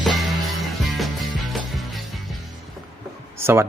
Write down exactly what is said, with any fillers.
สวัส